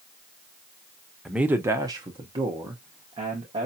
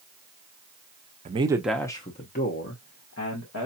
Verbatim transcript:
I made a dash for the door, and